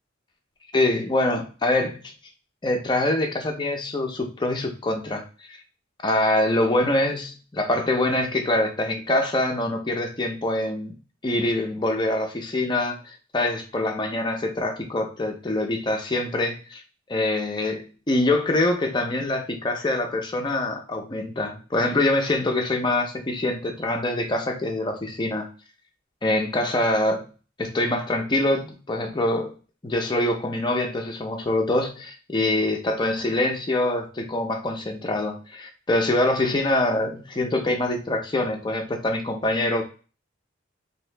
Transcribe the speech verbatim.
Sí, bueno, a ver, eh, trabajar desde casa tiene su- sus pros y sus contras. Ah, lo bueno es, la parte buena es que, claro, estás en casa, no, no pierdes tiempo en ir y volver a la oficina, ¿sabes? Por las mañanas el tráfico te, te lo evitas siempre. Eh, y yo creo que también la eficacia de la persona aumenta. Por ejemplo, yo me siento que soy más eficiente trabajando desde casa que desde la oficina. En casa estoy más tranquilo, por ejemplo, yo solo vivo con mi novia, entonces somos solo dos y está todo en silencio, estoy como más concentrado. Pero si voy a la oficina, siento que hay más distracciones, por ejemplo, está mi compañero